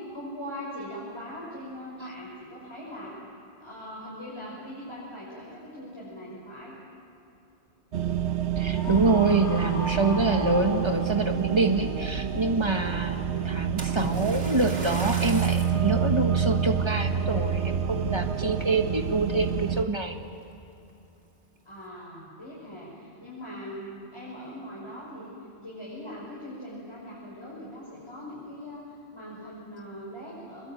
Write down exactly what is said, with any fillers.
Hôm qua chị đọc báo trên ờ, mạng, chị có thấy là ờ, hình như là pê tê Bank tài trợ cho cái chương trình này thì phải. Đúng rồi, là một show rất là lớn ở sân vận động Mỹ Đình ấy. Nhưng mà tháng sáu đợt đó em lại lỡ đu show trông gai mất rồi, em không dám chi thêm để đu thêm cái show này. À, biết hè, nhưng mà em ở ngoài đó thì chị nghĩ là cái chương trình ca nhạc người lớn thì nó sẽ có những cái ờ, màn hình ờ, led ở